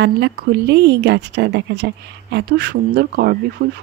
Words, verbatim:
জানলা খুললেই এই গাছটা দেখা যায়। এত সুন্দর করবী ফুল